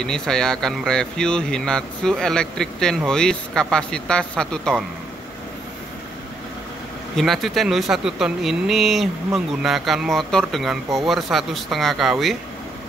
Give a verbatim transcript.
Ini saya akan mereview Hinatsu Electric Chain Hoist kapasitas satu ton. Hinatsu Chain Hoist satu ton ini menggunakan motor dengan power satu koma lima kilowatt